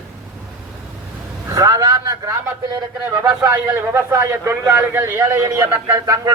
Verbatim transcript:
சாதாரண கிராமத்தில் இருக்கிற விவசாயிகள், விவசாய தொழிலாளிகள், ஏழை எளிய மக்கள் தங்கள்